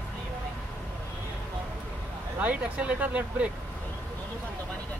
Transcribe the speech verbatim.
right accelerator left break दोनों साथ दबाने का